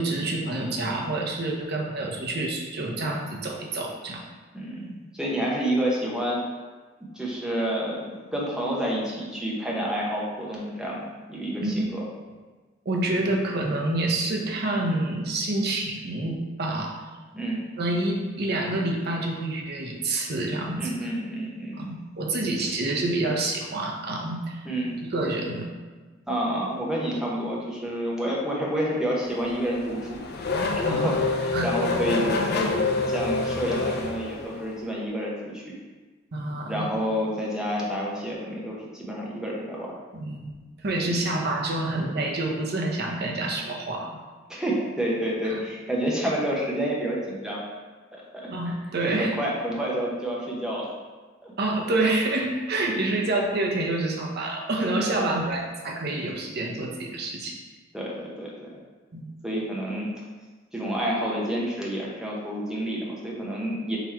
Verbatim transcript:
只是去朋友家，或者是跟朋友出去就这样子走一走，这样。嗯，所以你还是一个喜欢就是跟朋友在一起去开展爱好活动的这样一个一个性格。我觉得可能也是看心情吧。嗯，可能一一两个礼拜就会约一次这样子。嗯嗯嗯嗯。我自己其实是比较喜欢啊，嗯，一个人。啊，我跟你差不多，就是我也我也我也是比较喜欢一个人独处，然后然后所以就是像摄影啊什么也都是基本一个人出去，啊，然后在家打游戏肯定都是基本上一个人在玩。嗯，特别是下班之后很累，就不是很想跟人家说话。对对对对，感觉下班之后时间也比较紧张。啊，对。很快很快就要就要睡觉了。啊，对，一睡觉第二天又是上班了，然后下班才才可以有时间做自己的事情。对对对对，所以可能这种爱好的坚持也是要投入精力的嘛，所以可能也